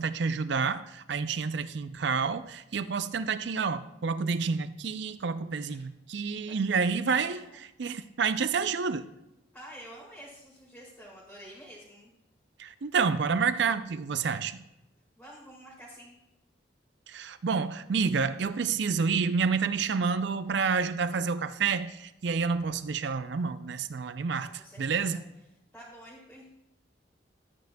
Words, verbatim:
tentar te ajudar. A gente entra aqui em call e eu posso tentar te... Ó, coloca o dedinho aqui, coloca o pezinho aqui, e aí vai... E a gente se ajuda. Ah, eu amei essa sugestão, adorei mesmo. Então, bora marcar. O que você acha? Vamos, vamos marcar sim. Bom, miga, eu preciso ir. Minha mãe tá me chamando pra ajudar a fazer o café, e aí eu não posso deixar ela na mão, né? Senão ela me mata, beleza?